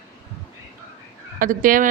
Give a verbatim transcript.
அதுக்கு தேவை